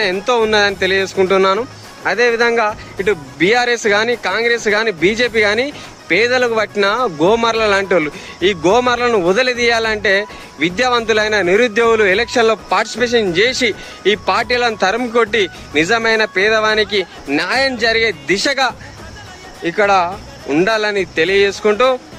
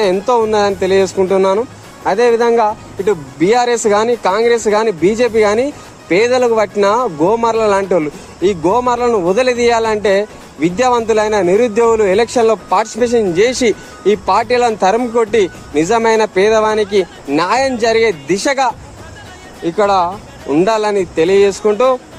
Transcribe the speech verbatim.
ఎంతో ఉన్నదని తెలియజేసుకుంటున్నాను. అదేవిధంగా ఇటు బీఆర్ఎస్ కానీ కాంగ్రెస్ కానీ బీజేపీ కానీ పేదలకు పట్టిన గోమర్ల లాంటి వాళ్ళు ఈ గోమర్లను వదిలిదీయాలంటే విద్యావంతులైన నిరుద్యోగులు ఎలక్షన్లో పార్టిసిపేషన్ చేసి ఈ పార్టీలను తరిమి కొట్టి నిజమైన పేదవానికి న్యాయం జరిగే దిశగా ఇక్కడ ఉండాలని తెలియజేసుకుంటూ